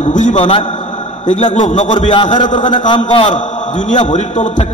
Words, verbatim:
বুঝি পাও না? এগুলা লোভ নকরবি, আখিরাতের কারণে কাম কর, দুনিয়া ভরির তলত থাক।